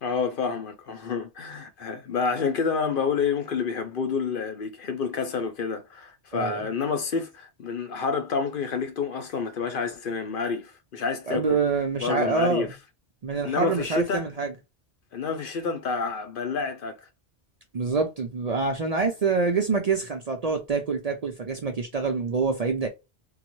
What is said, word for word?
اه فاهمك اه. بقى عشان كده انا بقول ايه، ممكن اللي بيحبوه دول بيحبوا الكسل وكده. اه. فانما الصيف من الحر بتاعه ممكن يخليك تقوم اصلا ما تبقاش عايز تنام، مقريف مش عايز تاكل، ب- مش ع... برضه اه مقريف. من انما الحر في مش عارف تعمل الشتاء حاجة. انما في الشتاء انت بلعت اكل. بالظبط، بتبقى عشان عايز جسمك يسخن فتقعد تاكل تاكل فجسمك يشتغل من جوه فيبدأ